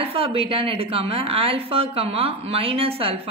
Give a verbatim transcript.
alpha பீட்டான்னு எடுக்காமல் alpha comma minus alpha